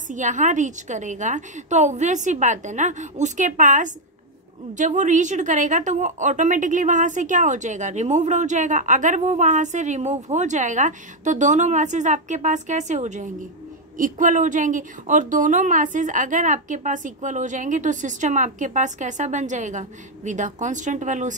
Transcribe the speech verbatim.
यहाँ रीच करेगा तो ऑब्वियस सी बात है ना, उसके पास जब वो रीच करेगा तो वो ऑटोमेटिकली वहां से क्या हो जाएगा, रिमूव हो जाएगा। अगर वो वहां से रिमूव हो जाएगा तो दोनों मासेस आपके पास कैसे हो जाएंगे, इक्वल हो जाएंगे। और दोनों मासेस अगर आपके पास इक्वल हो जाएंगे तो सिस्टम आपके पास कैसा बन जाएगा, विद अ कांस्टेंट वेलोसिटी।